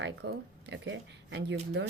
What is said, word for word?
cycle, okay, and you've learned